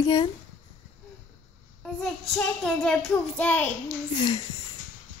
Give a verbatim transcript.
Again? There's a chicken that poops eggs.